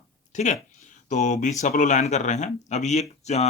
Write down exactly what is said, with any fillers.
ठीक है? तो बीच सब लोग लाइन कर रहे हैं। अब ये